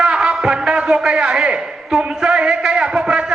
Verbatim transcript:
हा फंडा जो काही आहे तुमचं हे काही अपप्रचार